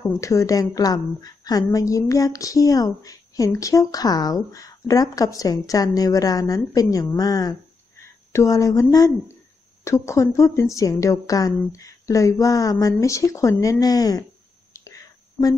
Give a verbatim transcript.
ของเธอแดงกล่ำหันมายิ้มแยบเขี้ยวเห็นเขี้ยวขาวรับกับแสงจันทร์ในเวลานั้นเป็นอย่างมากตัวอะไรวะนั่นทุกคนพูดเป็นเสียงเดียวกันเลยว่ามันไม่ใช่คนแน่ๆมัน